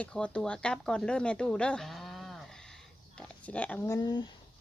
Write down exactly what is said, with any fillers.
ขอตัวกลับก่อนเด้อแม่ตู้เด้อก็สิได้เอาเงิน